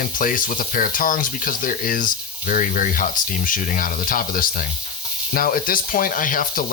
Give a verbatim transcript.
in place with a pair of tongs because there is very, very hot steam shooting out of the top of this thing. Now at this point I have to